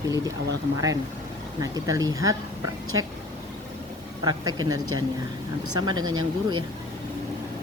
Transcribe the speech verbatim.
pilih di awal kemarin. Nah, kita lihat cek praktek kinerjanya. Hampir sama dengan yang guru ya.